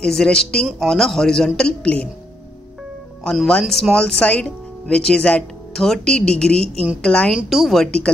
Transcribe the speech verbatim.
is resting on a horizontal plane. On one small side, which is at thirty degree inclined to vertical